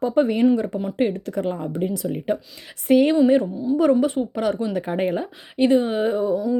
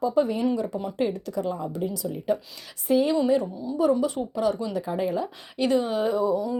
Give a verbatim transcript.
அப்பப்போ வேணுங்கிறப்ப மட்டும் எடுத்துக்கலாம் அப்படின்னு சொல்லிட்டு. சேவுமே ரொம்ப ரொம்ப சூப்பரா இருக்கும் இந்த கடையில. இது